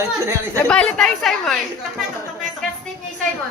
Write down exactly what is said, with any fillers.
Nabali tayo, Simon. Kasi ni Simon.